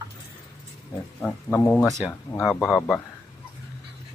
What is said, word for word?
Namunga siya, ang haba-haba.